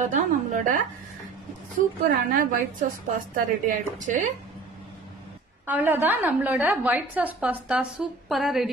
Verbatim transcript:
அதான் நம்மளோட சூப்பரான ஒயிட் சாஸ் பாஸ்தா ரெடி ஆயிடுச்சு. அவ்வளவுதான் நம்மளோட ஒயிட் சாஸ் பாஸ்தா சூப்பரா ரெடி